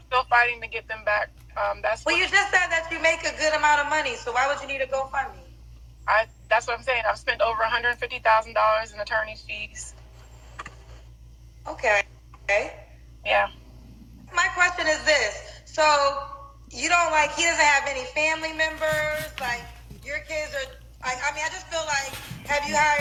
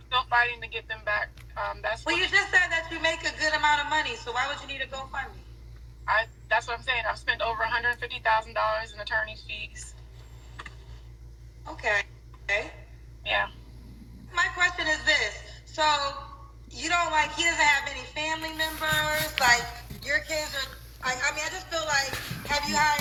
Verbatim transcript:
still fighting to get them back. Um, that's well, you just said that you make a good amount of money, so why would you need a GoFundMe? I that's what I'm saying. I've spent over one hundred fifty thousand dollars in attorney fees. Okay. Okay. Yeah. My question is this: so you don't like he doesn't have any family members? Like your kids are? I, I mean, I just feel like have you hired?